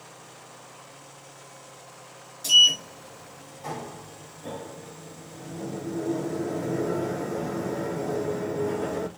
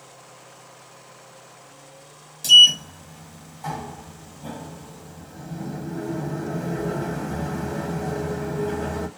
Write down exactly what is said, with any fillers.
(no speech)